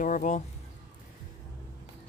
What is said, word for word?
Adorable.